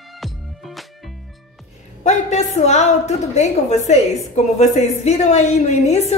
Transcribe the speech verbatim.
Oi pessoal, tudo bem com vocês? Como vocês viram aí no início